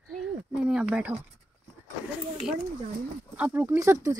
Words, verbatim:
नहीं नहीं आप बैठो, आप रुक नहीं सकते थे।